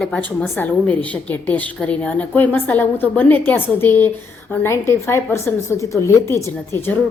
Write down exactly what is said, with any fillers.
પાછો મસાલો ઉમેરી શકીએ ટેસ્ટ કરીને. અને કોઈ મસાલા હું તો બને ત્યાં સુધી નાઇન્ટી ફાઈવ પર્સન્ટ સુધી તો લેતી જ નથી. જરૂર